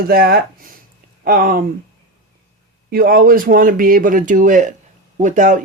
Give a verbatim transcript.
that. Um, you always want to be able to do it without